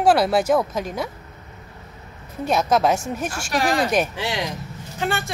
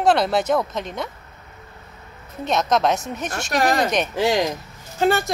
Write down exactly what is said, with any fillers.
건 얼마죠? 오팔리나? 큰 게 아까 말씀해 주시긴 아까, 했는데. 네. 해놨죠.